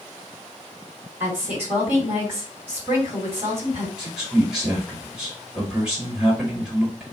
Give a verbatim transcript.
Add six well-beaten eggs, sprinkle with salt and pepper. Six weeks afterwards, a person happening to look